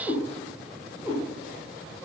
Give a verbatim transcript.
(no speech)